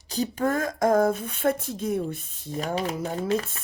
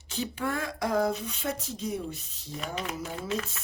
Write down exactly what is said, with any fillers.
qui peut euh, vous fatiguer aussi, hein. On a le médecin